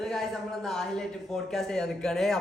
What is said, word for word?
Guys നമ്മൾ നാഹിലായിട്ട് podcast ചെയ്യാൻ നിൽക്കണേ.